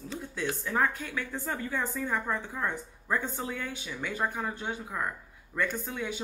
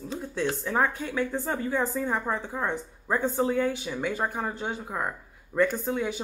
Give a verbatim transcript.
Look at this. And I can't make this up. You guys seen how I part the cards. Reconciliation. Major Arcana Judgment card. Reconciliation.